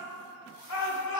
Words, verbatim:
(no speech)